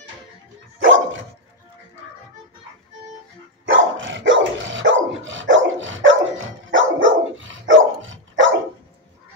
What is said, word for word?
(no speech)